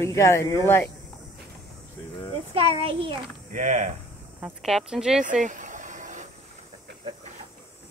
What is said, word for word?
You got it light. See that? This guy right here. Yeah. That's Captain Juicy.